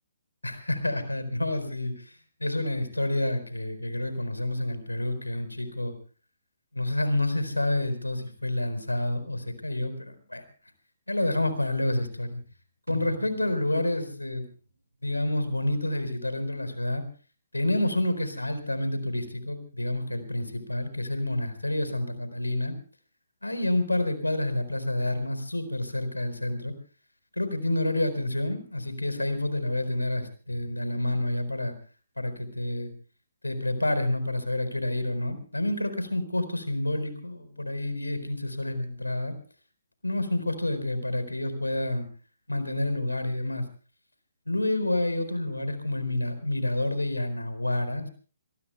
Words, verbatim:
No, sí, es una historia que, que creo que conocemos en el Perú, que un chico, no, sa- no se sabe de todo si fue lanzado o se cayó, pero bueno, ya lo dejamos para luego esa historia. Con respecto a los lugares, eh, digamos, bonitos de visitar dentro de la ciudad, tenemos uno que es altamente turístico, digamos que el principal, que es el Monasterio de Santa Catalina. Hay a un par de cuadras de la Plaza de Armas, súper cerca del centro. Creo que tiene horario de atención, así que esa info te la voy a tener este, de la mano ya para, para que te, te prepares, ¿no? Para saber a qué hora ir o no. También creo que es un costo simbólico, por ahí diez quince soles de entrada. No es un costo de que, para que ellos puedan mantener el lugar y demás. Luego hay otros lugares como el Mira- Mirador de Yanaguaras,